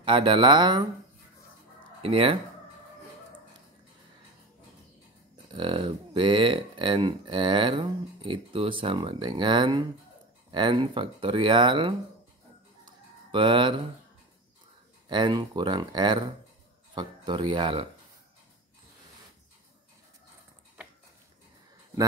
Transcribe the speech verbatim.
adalah ini ya, B N R itu sama dengan N faktorial per N kurang R faktorial.